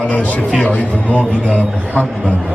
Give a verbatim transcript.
على شفيع ذنوبنا محمد